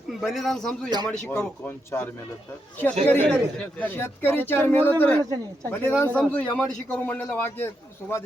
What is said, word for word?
बलिदान समजू या माडीशी करू. कोण चार मेलं तर शेतकरी शेतकरी चार मेलं तर बलिदान समजू या माडीशी करू म्हणलेलं वाक्य सुभाष